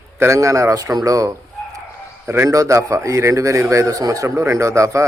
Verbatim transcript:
తెలంగాణ రాష్ట్రంలో రెండో దఫా ఈ రెండు వేల ఇరవై ఐదో సంవత్సరంలో రెండో దఫా